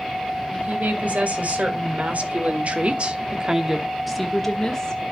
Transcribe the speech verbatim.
He may possess a certain masculine trait, a kind of secretiveness.